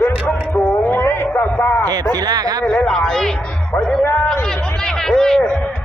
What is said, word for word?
เทพศิลาครับ